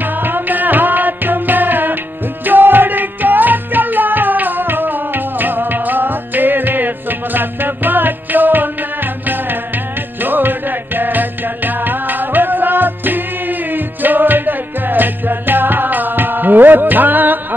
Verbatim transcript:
वो था